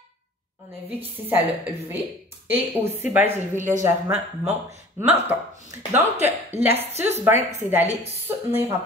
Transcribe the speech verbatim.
On a vu qu'ici, ça l'a levé. Et aussi, ben, j'ai levé légèrement mon menton. Donc, l'astuce, ben, c'est d'aller soutenir en